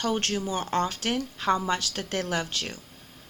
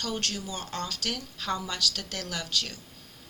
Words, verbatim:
told you more often how much that they loved you.